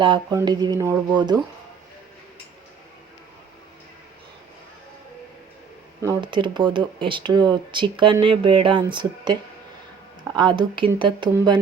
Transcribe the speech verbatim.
ಹಾಕೊಂಡಿದ್ದೀವಿ ನೋಡ್ಬೋದು. ನೋಡ್ತಿರ್ಬೋದು ಎಷ್ಟು ಚಿಕನ್ನೇ ಬೇಡ ಅನಿಸುತ್ತೆ, ಅದಕ್ಕಿಂತ ತುಂಬಾ